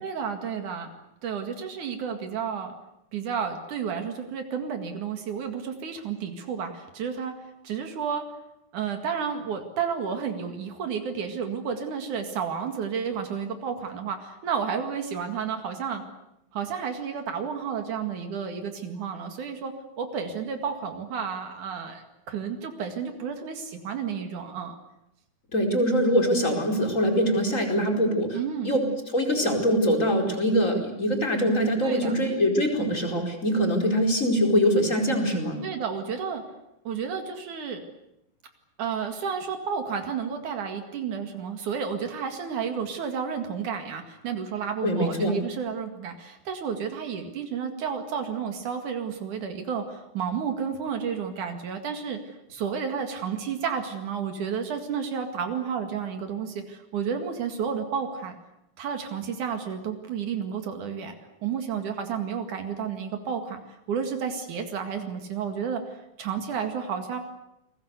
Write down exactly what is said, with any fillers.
对的对的，对，我觉得这是一个比较比较对于我来说是最根本的一个东西，我也不是说非常抵触吧，只是它只是说，呃，当然我当然我很有疑惑的一个点是，如果真的是小王子这一款成为一个爆款的话，那我还会不会喜欢它呢？好像好像还是一个打问号的这样的一个一个情况了。所以说我本身对爆款文化啊，可能就本身就不是特别喜欢的那一种啊。对，就是说如果说小王子后来变成了下一个拉布布，嗯。又从一个小众走到成一个一个大众，大家都会去对的。追追捧的时候，你可能对它的兴趣会有所下降，是吗？对的，我觉得我觉得就是，呃，虽然说爆款它能够带来一定的什么所谓的我觉得它还甚至还有一种社交认同感呀，那比如说拉布对，没布就是一个社错。交认同感，但是我觉得它也一定程度上叫造成这种消费这种所谓的一个盲目跟风的这种感觉啊，但是所谓的它的长期价值嘛，我觉得这真的是要打问号的这样一个东西。我觉得目前所有的爆款，它的长期价值都不一定能够走得远。我目前我觉得好像没有感觉到哪一个爆款，无论是在鞋子啊还是什么其他，我觉得长期来说好像